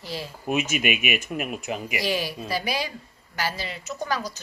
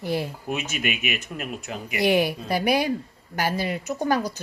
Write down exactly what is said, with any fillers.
예. 오이지 네 개, 청양고추 한 개. 예. 음. 그다음에 마늘 조그만 거 두